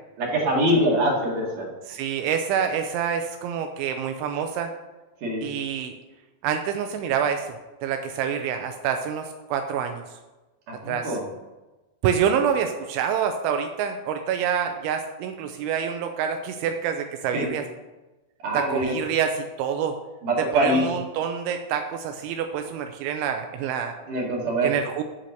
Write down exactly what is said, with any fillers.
La quesadilla, ¿verdad? Sí, sí, sí. Sí, esa esa es como que muy famosa, Sí. y antes no se miraba eso, de la quesabirria, hasta hace unos cuatro años ¿A poco? atrás. Pues yo no lo había escuchado hasta ahorita. Ahorita ya ya inclusive hay un local aquí cerca de quesabirrias, Sí. Ah, muy bien. tacobirrias y todo. Va a Te tocar ponen un ir. montón de tacos así, lo puedes sumergir en la en la En el en consomé. el jugo